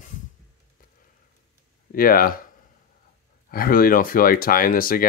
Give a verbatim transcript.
yeah, I really don't feel like tying this again.